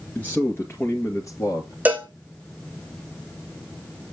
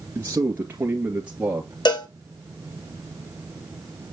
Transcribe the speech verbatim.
And so the twenty minutes log.